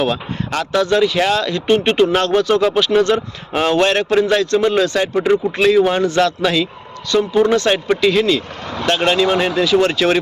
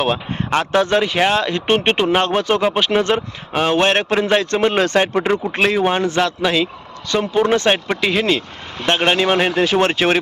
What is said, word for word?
आता जर ह्या इथून तिथून नागवा चौकापासून जर वैरागपर्यंत जायचं म्हणलं साईडपट्टीवर कुठलंही वाहन जात नाही. संपूर्ण साईडपट्टी ह्यांनी दगडांनी म्हणून त्यांची वरचेवरी